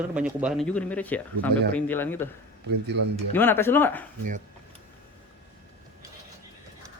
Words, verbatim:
Banyak ubahannya juga nih Mirage ya, sampai banyak. Perintilan gitu. Perintilan dia. Gimana tes dulu nggak? Niat.